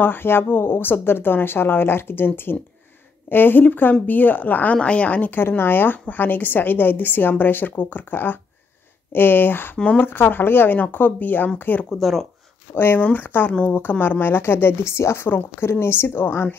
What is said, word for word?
waxyaabo ugu soo dar doona insha Allah wala arki doontiin ee hilibkan biyo la'aan ayaa ani karinaya waxaan iga saaciday digsigan pressure cooker-ka ah ee marmarka qaar waxa laga yaabaa inaan koob biyo ama ka yar ku daro ee marmarka qaarna uu ka maarmay laakiin hada digsi afuran ku karinaysid oo aan